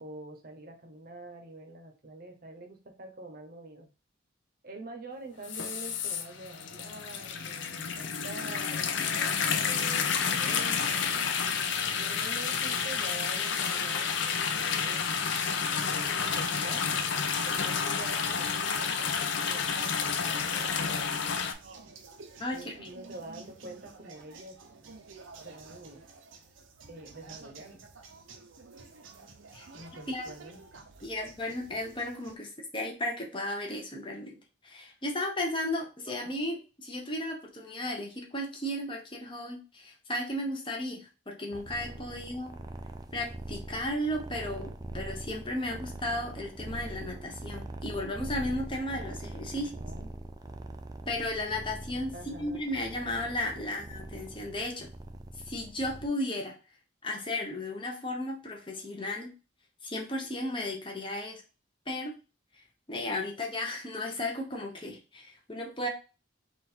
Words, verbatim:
o salir a caminar y ver la naturaleza. A él le gusta estar como más movido. El mayor, en cambio, él es como más de bailar, de cantar. Ay, qué lindo. Se va dando cuenta como ellos se van eh, desarrollando. Sí. Y es bueno, es bueno como que usted esté ahí para que pueda ver eso realmente. Yo estaba pensando, si a mí, si yo tuviera la oportunidad de elegir cualquier, cualquier hobby, ¿sabe qué me gustaría? Porque nunca he podido practicarlo, pero, pero siempre me ha gustado el tema de la natación. Y volvemos al mismo tema de los ejercicios. Pero la natación siempre me ha llamado la, la atención. De hecho, si yo pudiera hacerlo de una forma profesional, cien por ciento me dedicaría a eso. Pero eh, ahorita ya no es algo como que uno pueda